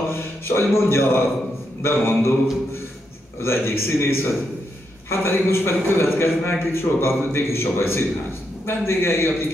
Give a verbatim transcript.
És ahogy mondja, bemondó az egyik színész, hogy hát pedig most pedig következnek egy sorba, és Sobai Színház vendégei, akik